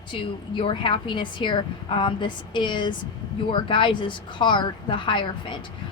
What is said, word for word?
to your happiness here. Um, this is your guys' card, the Hierophant.